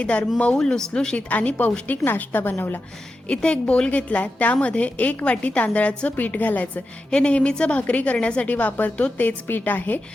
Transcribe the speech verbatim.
मऊ लुसलुशीत आणि पौष्टिक नाश्ता बनवला। इथे एक बोल घेतला, त्यामध्ये एक वाटी तांदळाचं पीठ घालायचं। हे नेहमीचं भाकरी करण्यासाठी वापरतो तेच पीठ आहे।